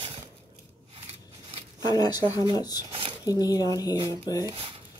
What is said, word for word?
I'm not sure how much you need on here, but